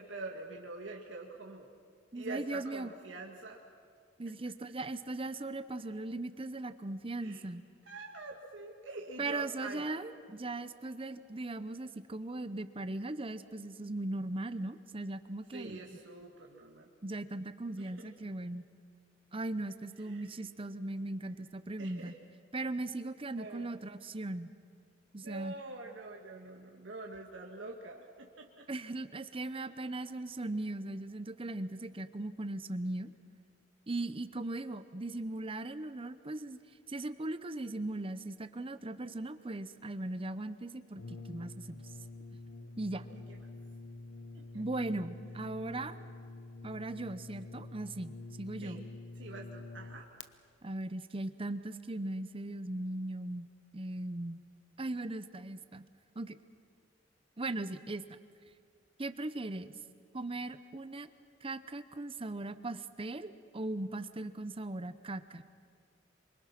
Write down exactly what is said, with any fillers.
Pedro, mi novio, él quedó como, y Dice, ay, esta Dios mío, confianza. es que esto ya, esto ya sobrepasó los límites de la confianza. Y Pero yo, eso ay, ya, ya después de, digamos así como de, de pareja, ya después eso es muy normal, ¿no? O sea, ya como sí, que es súper normal. ya hay tanta confianza que bueno. Ay, no, este estuvo muy chistoso, me, me encantó esta pregunta. Pero me sigo quedando con la otra opción. O No, sea, no, no, no, no, no, no estás loca. es que me da pena eso el sonido. O sea, yo siento que la gente se queda como con el sonido. Y, y como digo, disimular el olor, pues es- si es en público se disimula. Si está con la otra persona, pues, ay, bueno, ya aguántese porque ¿qué más hacemos? Y ya. ¿Qué más? Bueno, ahora, ahora yo, ¿cierto? Ah, sí, sigo yo. Sí, sí, vas a, ajá. A ver, es que hay tantas que uno dice, Dios mío. em, ay, bueno, esta, esta. Ok. Bueno, sí, esta. ¿Qué prefieres? ¿Comer una caca con sabor a pastel o un pastel con sabor a caca?